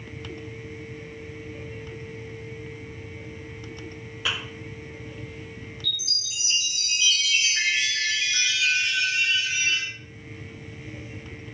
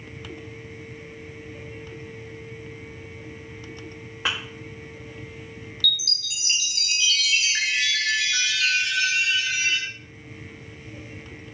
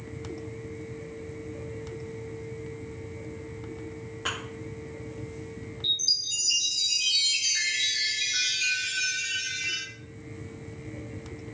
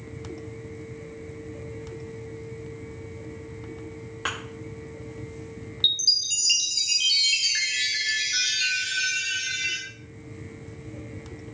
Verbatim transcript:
(no speech)